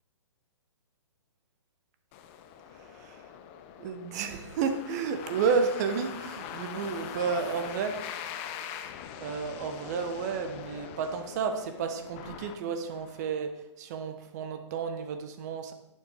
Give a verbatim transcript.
Ouais, bah oui, du coup, bah, en vrai, euh, en vrai, ouais, mais pas tant que ça, c'est pas si compliqué, tu vois, si on fait, si on prend notre temps, on y va doucement, ça